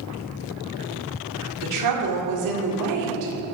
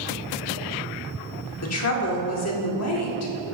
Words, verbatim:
The trouble was in the weight.